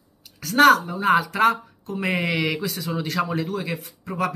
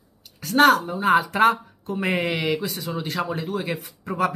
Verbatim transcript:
Snam è un'altra, come queste sono diciamo le due che probabilmente